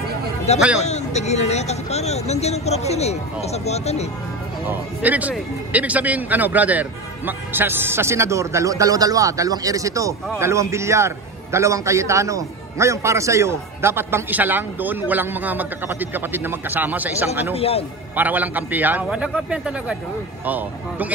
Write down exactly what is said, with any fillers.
Dapat yung tigilan na yan kasi para nandiyan ang korupsyon eh. Oh. Kasabuatan eh. Oh. Ibig, ibig sabihin, ano brother, sa, sa senador, dalo, dalo-dalawa, dalawang Iris ito, oh. dalawang Bilyar, dalawang Cayetano. Ngayon, para sa iyo, dapat bang isa lang doon, walang mga magkakapatid-kapatid na magkasama sa isang ano? Para walang kampihan? Oh, walang kampihan talaga doon. Oo. Oh.